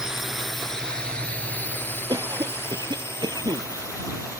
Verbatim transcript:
(no speech)